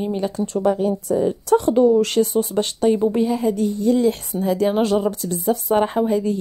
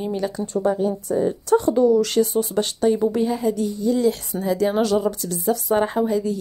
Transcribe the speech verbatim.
الا كنتو باغيين تاخذوا شي صوص باش طيبوا بها، هذه هي اللي حسن. هذه انا جربت بزاف الصراحه، وهذه